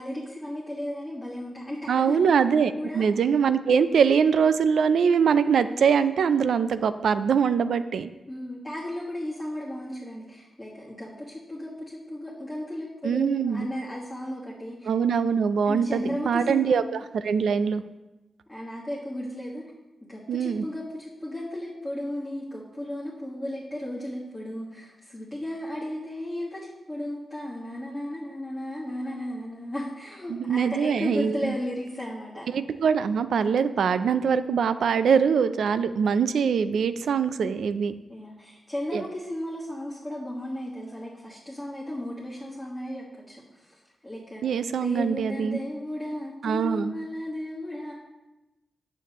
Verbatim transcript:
Lyrics ఇవన్నీ తెలియదు గానీ భలే ఉంటాయి. అండ్ అవును. టైటిల్ అదే. కూడా నిజంగా మనకేం తెలియని రోజుల్లోనే ఇవి మనకి నచ్చాయంటే అందులో అంత గొప్ప అర్థం ఉండబట్టి. హ్మ్. 'ఠాగూర్‌లో' కూడా ఈ సాంగ్ గూడా బావుంది చూడండి. లైక్ 'గప్పు చెప్పు గప్పు చెప్పు గ గంతులెప్పుడు' హ్మ్. అనే ఆ సాంగ్ ఒకటి. అవునవును. అండ్ బావుంటది. 'చంద్రముఖి' పాడండి సినిమాలో ఒక రెండు లైన్‌లు. ఆ! నాకు ఎక్కువ గుర్తులేదు. గప్పు హ్మ్. చెప్పు గప్పు చెప్పు గంతులెప్పుడు నీ కొప్పులోన పువ్వులెట్టే రోజులెప్పుడు సూటిగా అడిగితే ఎంత చెప్పుడు తానననననననననననన అంతే నిజమే. ఎక్కువ ఈ గుర్తులేవు లిరిక్స్ అనమాట. బీట్ కూడా అహా! పర్లేదు పాడినంత వరకు బా పాడారు చాలు. మంచి బీట్ సాంగ్సే ఇవి. యాహ్! యాహ్! 'చంద్రముఖి' సినిమాలో సాంగ్స్ కూడా బావున్నాయి తెలుసా? లైక్ ఫస్ట్ సాంగ్ అయితే మోటివేషనల్ సాంగ్ అనే చెప్పొచ్చు. లైక్ ఏ సాంగ్ అండి దేవుడా అది? దేవుడా ఆ! తిరుమల దేవుడా